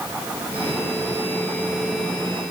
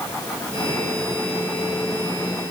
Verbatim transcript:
(no speech)